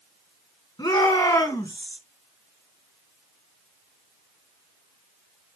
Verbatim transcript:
Loose!